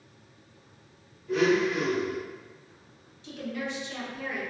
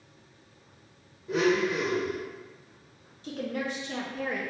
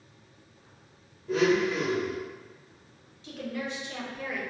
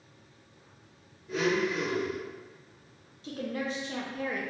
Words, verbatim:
Chicken Nurse Champ Perry.